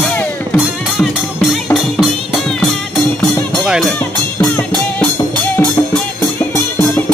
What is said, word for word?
हो काय